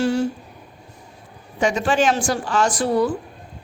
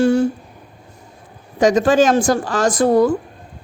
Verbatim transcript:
తదుపరి అంశం ఆశువు